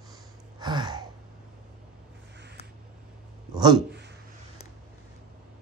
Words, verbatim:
Đồ hư.